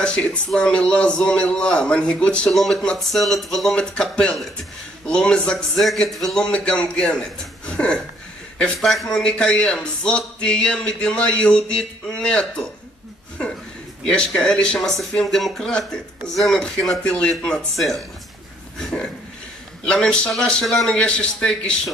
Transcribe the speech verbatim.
שאצלה מילה זו מילה, מנהיגות שלא מתנצלת ולא מתקפלת, לא מזגזגת ולא מגמגמת. הבטחנו נקיים, זאת תהיה מדינה יהודית נטו. יש כאלה שמוסיפים דמוקרטית, זה מבחינתי להתנצל. לממשלה שלנו יש שתי גישות.